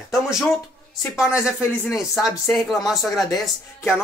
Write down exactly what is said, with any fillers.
Tamo junto. Se pá, nós é feliz e nem sabe. Sem reclamar, só agradece. Que a